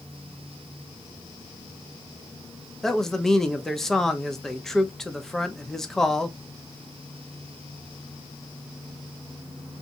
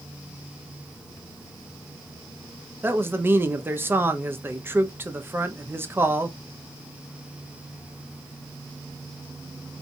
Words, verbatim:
That was the meaning of their song as they trooped to the front at his call.